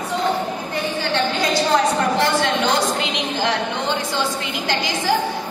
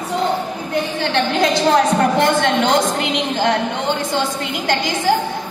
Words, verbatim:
So there is a W H O has proposed a low screening, uh, low resource screening, that is uh,